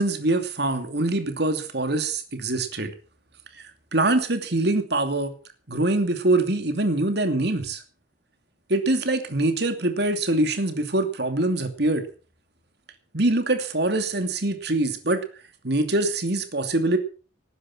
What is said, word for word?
we have found only because forests existed. Plants with healing power growing before we even knew their names. It is like nature prepared solutions before problems appeared. We look at forests and see trees, but nature sees possibilities